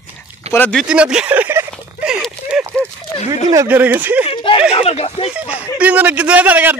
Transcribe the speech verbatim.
पर दुई तीन हात दुई तीन हात गरेको छु तिनजना के ज्यादा